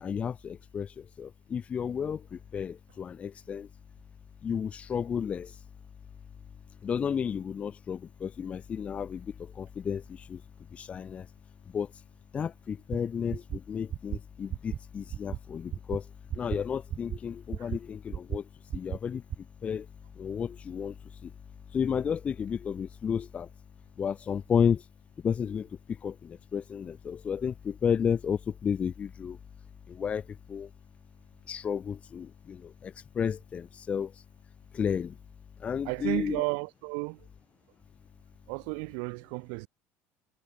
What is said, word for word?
and you have to express yourself. If you're well prepared to an extent, you will struggle less. It does not mean you will not struggle, because you might still now have a bit of confidence issues, it could be shyness, but that preparedness would make things a bit easier for you, because now you're not thinking overly thinking of what to say. You're already prepared on what you want to say. So it might just take a bit of a slow start, but at some point the person is going to pick up in expressing themselves. So I think preparedness also plays a huge role in why people struggle to, you know, express themselves clearly. And I think the also also inferiority complex